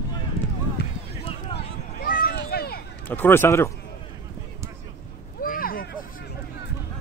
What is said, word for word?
Откройся, Андрюх.